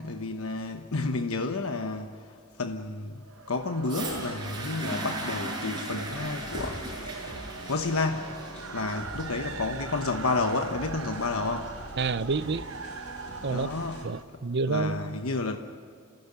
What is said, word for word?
Bởi vì là mình nhớ là phần có con bướm là là bắt đầu từ phần hai của Godzilla, là lúc đấy là có cái con rồng ba đầu á, biết con rồng ba đầu không? À biết biết. Con đó, đó như là hình như là